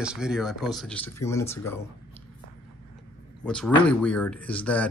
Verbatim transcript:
This video I posted just a few minutes ago. What's really weird is that